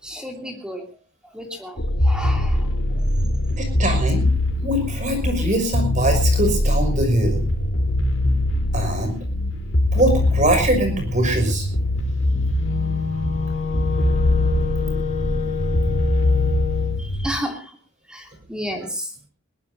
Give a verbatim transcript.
Should be good. Which one? A time we tried to race our bicycles down the hill and both crashed into bushes. Yes.